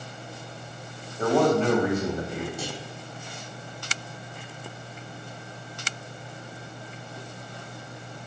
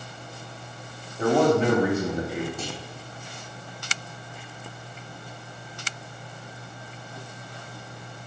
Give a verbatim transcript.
There was no reason to hate me.